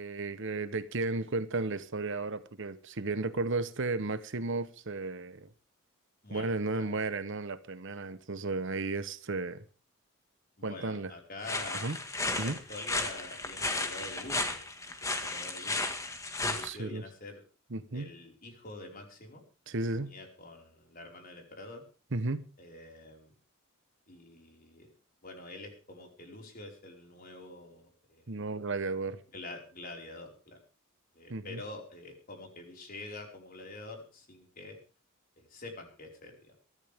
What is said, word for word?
de, de quién cuentan la historia ahora, porque si bien recuerdo este Maximoff se muere, Muere. no muere, ¿no? En la primera, entonces ahí este Bueno, cuentan la... acá Ujú, la ujú. historia viene primero del uno. Primero del uno. En un principio viene a Cielos. ser Ujú. el hijo de Máximo, Sí, que sí, sí. tenía con la hermana del emperador. Ujú. Eh, y bueno, él es como que Lucio es el nuevo eh, No, gladiador. gla- gladiador, claro. Eh, Ujú. Pero eh, como que llega como gladiador sin que eh, sepan que es él, digamos.